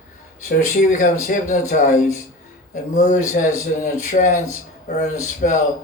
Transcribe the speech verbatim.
So she becomes hypnotized and moves as in a trance or in a spell